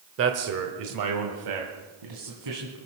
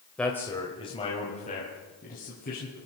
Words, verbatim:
That, sir, is my own affair. It is sufficient